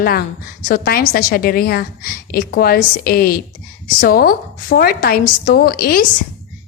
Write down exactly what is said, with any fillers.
lang. So, times na siya diri ha. Equals eight. So, four times two is